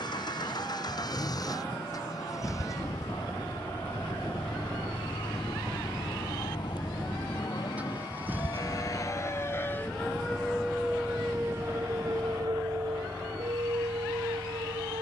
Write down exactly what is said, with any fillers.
(no speech)